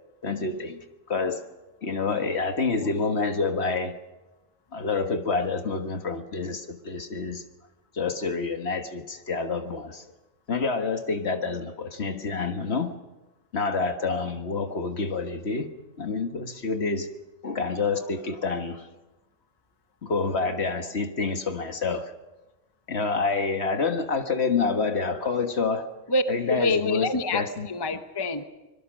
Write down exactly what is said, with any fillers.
Don't you think? Because you know, eh, I think it's the moment whereby a lot of people are just moving from places to places just to reunite with their loved ones. Maybe I'll just take that as an opportunity and you know, now that um, work will give holiday, I mean those few days I can just take it and go over there and see things for myself. You know, I, I don't actually know about their culture. Wait, I think that is wait, the wait, most let me ask interesting. you, my friend.